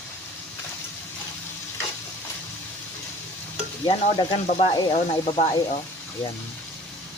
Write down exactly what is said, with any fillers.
Yan oh, daghan babae oh, na ibabae oh. Ayan.